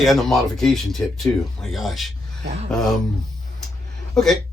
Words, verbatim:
And the modification tip too. My gosh. Yeah. Um, okay.